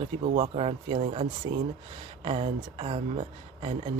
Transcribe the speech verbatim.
People walk around feeling unseen and um, and, and